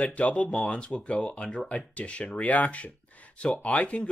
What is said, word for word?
that double bonds will go under addition reaction. So I can go